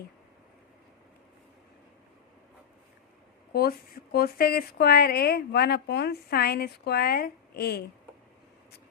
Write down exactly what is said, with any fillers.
cos cosec square A one upon sine square A